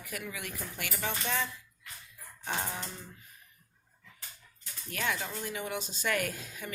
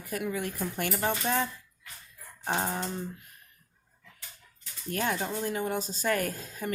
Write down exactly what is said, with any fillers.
couldn't really complain about that. Um, yeah, I don't really know what else to say. I mean,